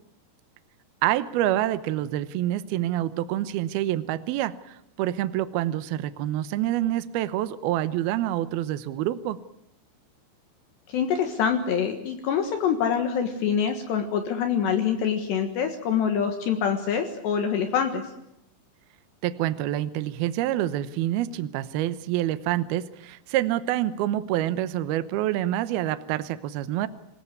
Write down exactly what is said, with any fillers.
Hay prueba de que los delfines tienen autoconciencia y empatía, por ejemplo, cuando se reconocen en espejos o ayudan a otros de su grupo. Qué interesante. ¿Y cómo se comparan los delfines con otros animales inteligentes como los chimpancés o los elefantes? Te cuento, la inteligencia de los delfines, chimpancés y elefantes se nota en cómo pueden resolver problemas y adaptarse a cosas nuevas.